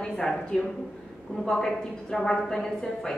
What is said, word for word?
analisar tempo como qualquer tipo de trabalho que tenha de ser feito.